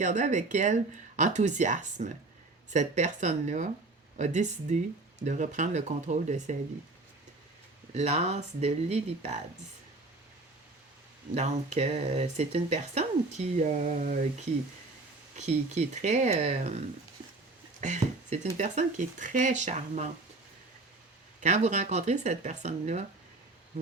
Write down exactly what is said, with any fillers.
regardait avec quel enthousiasme cette personne-là a décidé de reprendre le contrôle de sa vie. L'as de Lily Pads. Donc, euh, c'est une personne qui, euh, qui, qui, qui est très... Euh, c'est une personne qui est très charmante. Quand vous rencontrez cette personne-là,